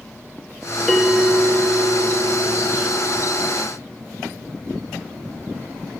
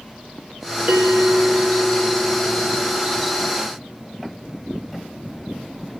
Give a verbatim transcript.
(no speech)